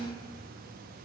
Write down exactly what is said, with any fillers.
(no speech)